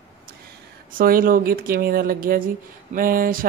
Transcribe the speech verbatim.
ਸੋ ਇਹ ਲੋਕ ਗੀਤ ਕਿਵੇਂ ਦਾ ਲੱਗਿਆ ਜੀ। ਮੈਂ